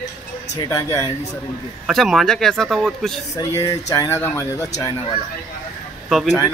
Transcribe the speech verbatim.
छः टाँके आएंगी सर इनके। अच्छा, मांझा कैसा था वो? कुछ सर ये चाइना का मांझा था, चाइना वाला। तो अब